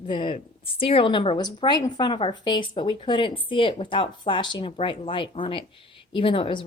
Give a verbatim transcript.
the serial number was right in front of our face, but we couldn't see it without flashing a bright light on it, even though it was